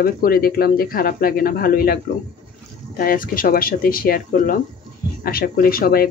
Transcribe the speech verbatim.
আমি করে দেখলাম যে খারাপ লাগে না, ভালোই লাগলো, তাই আজকে সবার সাথে শেয়ার করলাম। আশা করি সবাই